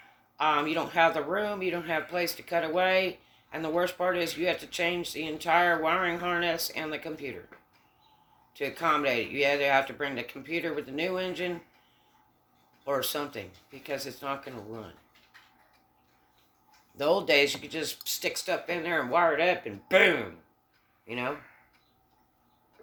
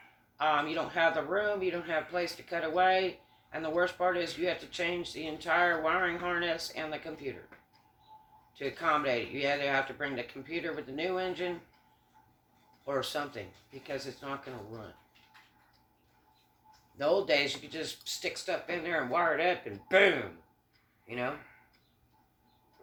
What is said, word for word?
Um, you don't have the room, you don't have a place to cut away, and the worst part is you have to change the entire wiring harness and the computer to accommodate it. You either have to bring the computer with the new engine or something, because it's not going to run. The old days, you could just stick stuff in there and wire it up and boom, you know.